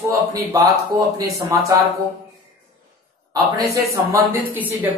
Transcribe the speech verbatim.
वो अपनी बात को, अपने समाचार को अपने से संबंधित किसी व्यक्ति